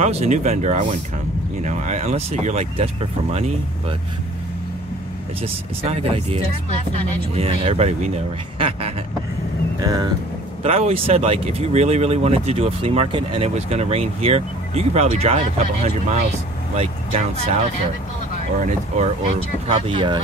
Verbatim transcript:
If I was a new vendor, I wouldn't come. You know, I, unless you're like desperate for money, but it's just it's not Everybody's a good idea. Yeah, everybody we know, right? uh, but I always said, like, if you really, really wanted to do a flea market and it was going to rain here, you could probably drive a couple hundred miles, like down south, or or an, or, or probably. Uh,